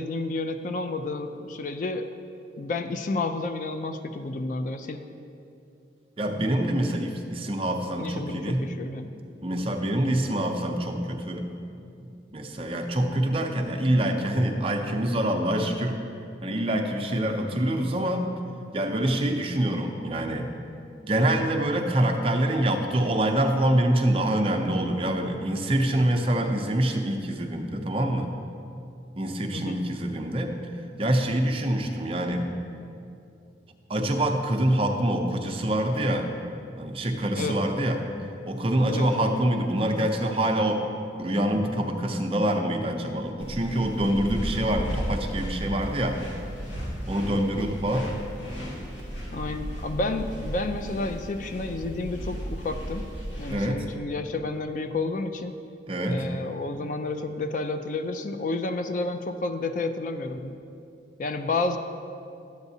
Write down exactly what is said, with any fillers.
Dediğim bir yönetmen olmadığı sürece ben isim hafızam inanılmaz kötü bu durumlarda. Senin Ya benim de mesela is- isim hafızam çok yaşadığın çok iyi. yaşıyor yani. Mesela benim de isim hafızam çok kötü. Mesela yani çok kötü derken ya illa ki hani I Q'muz var Allah'a şükür. Hani illa ki bir şeyler hatırlıyoruz ama yani böyle şey düşünüyorum yani genelde böyle karakterlerin yaptığı olaylar falan benim için daha önemli oluyor. Ya böyle Inception'ı mesela ben izlemiştim ilk izlediğimde, tamam mı? Hı Inception'ı hı. ilk izlediğimde. Ya şeyi düşünmüştüm yani acaba kadın haklı mı? O kocası vardı ya, hani şey karısı Evet. vardı ya. O kadın acaba haklı mıydı? Bunlar gerçekten hala o rüyanın bir tabakasındalar mıydı acaba? O çünkü o döndürdüğü bir şey vardı, topaç gibi bir şey vardı ya. Onu döndürüyordu falan. Aynen. Abi Ben ben mesela Inception'ı izlediğimde çok ufaktım. Yani sen Evet. şimdi yaşça benden büyük olduğun için Evet. eee, o zamanları çok detaylı hatırlayabilirsin. O yüzden mesela ben çok fazla detay hatırlamıyorum. Yani bazı